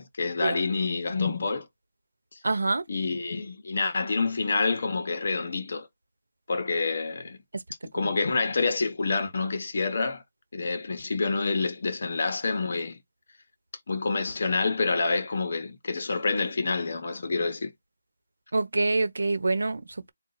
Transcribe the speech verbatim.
que es Darín y Gastón Paul. Ajá. Y, y nada, tiene un final como que es redondito, porque como que es una historia circular, ¿no? Que cierra, desde el principio no el desenlace muy, muy convencional, pero a la vez como que, que te sorprende el final, digamos, eso quiero decir. Ok, ok, bueno, súper